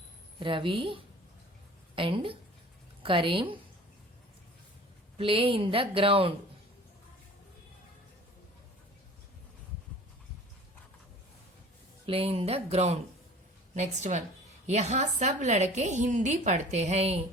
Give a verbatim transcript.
Ravi and Karim play in the ground. Play in the ground. Next one. यहाँ सब लड़के हिंदी पढ़ते हैं.